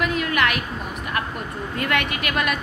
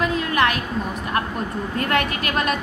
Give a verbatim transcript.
one you like most, आपको जो भी वेजिटेबल